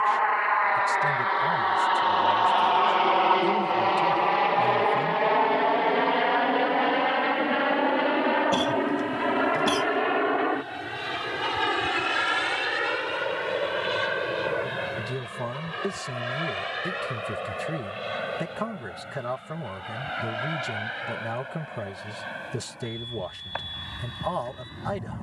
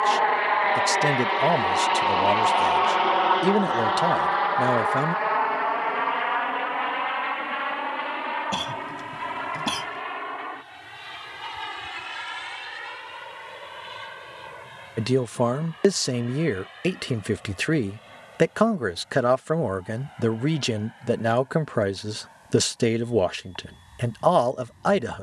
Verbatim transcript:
extended almost to the water's edge, even at low tide. Now I film. A deal farm this same year, eighteen fifty-three, that Congress cut off from Oregon the region that now comprises the state of Washington and all of Idaho.